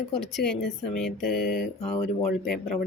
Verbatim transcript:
കുറച്ച് കഴിഞ്ഞ സമയത്ത് ആ ഒരു വാൾപേപ്പർ അവിടെ